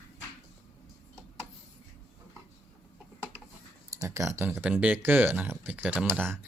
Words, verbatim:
แล้วก็ตัวนี้ก็เป็นเบเกอร์นะครับเบเกอร์ธรรมดา